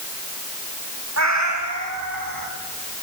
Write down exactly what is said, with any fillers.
(no speech)